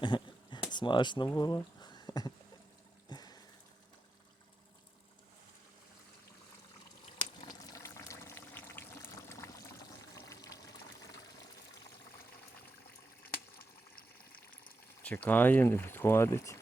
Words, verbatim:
Смачно було. Чекає, не відходить.